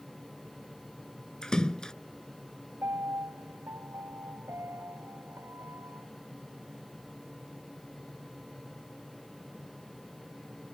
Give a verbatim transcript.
(no speech)